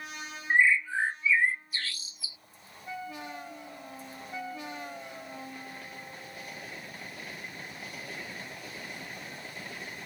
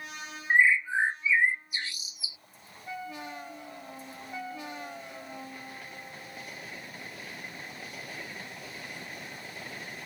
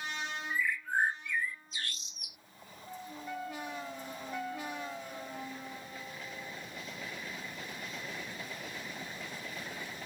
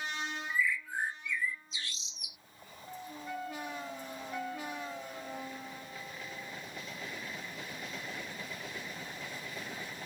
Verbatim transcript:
(no speech)